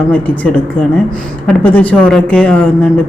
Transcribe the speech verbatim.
വറ്റിച്ചെടുക്കുകയാണ്. അടുപ്പത്ത് ചോറൊക്കെ ആവുന്നുണ്ട്.